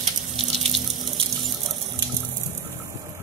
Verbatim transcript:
(no speech)